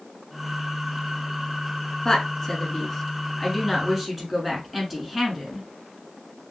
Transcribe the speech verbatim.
"But," said the Beast, "I do not wish you to go back empty-handed."